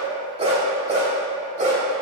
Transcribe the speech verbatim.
(no speech)